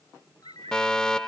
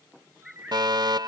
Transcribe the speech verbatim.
(no speech)